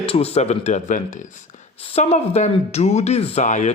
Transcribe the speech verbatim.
to Seventh-day Adventists. Some of them do desire